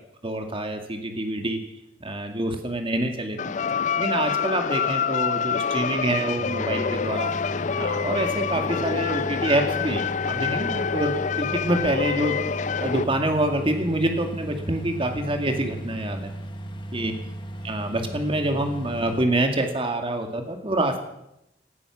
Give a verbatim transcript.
दौर था या सीडी, डीवीडी अ, जो उस समय नए-नए चले थे। लेकिन आजकल आप देखें तो जो स्ट्रीमिंग है वो मोबाइल के द्वारा अ, और ऐसे काफ़ी सारे ओटीटी ऐप्स भी हैं। आप देखेंगे तो क्रिकेट में पहले जो अ, दुकानें हुआ करती थी, मुझे तो अपने बचपन की काफ़ी सारी ऐसी घटनाएँ याद हैं कि अ, बचपन में जब हम अ, कोई मैच ऐसा आ रहा होता था तो रास